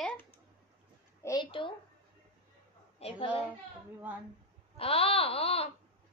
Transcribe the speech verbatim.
এইটো এইফালে এভৰিৱান অ অ